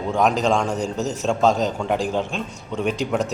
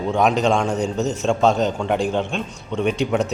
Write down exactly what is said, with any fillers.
ஒரு ஆண்டுகள் ஆனது என்பது சிறப்பாக கொண்டாடுகிறார்கள். ஒரு வெற்றி படத்தை